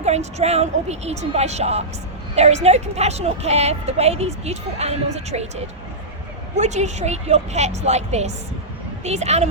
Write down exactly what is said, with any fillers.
going to drown or be eaten by sharks. There is no compassion or care for the way these beautiful animals are treated. Would you treat your pet like this? These animals